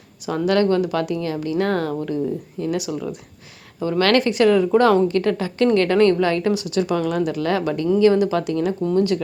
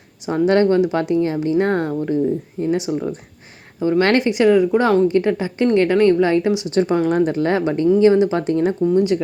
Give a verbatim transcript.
So அந்தளவுக்கு வந்து பார்த்திங்க அப்படின்னா ஒரு என்ன சொல்கிறது, ஒரு மேனுஃபேக்சரர் கூட அவங்கக்கிட்ட டக்குன்னு கேட்டோன்னா இவ்வளோ ஐட்டம்ஸ் வச்சுருப்பாங்களான்னு தெரில. பட் இங்கே வந்து பார்த்திங்கன்னா குமிஞ்சு